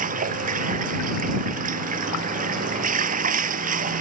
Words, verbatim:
(no speech)